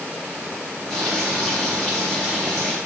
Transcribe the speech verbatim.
(no speech)